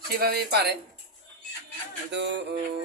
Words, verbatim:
সেভাবেই পারে, কিন্তু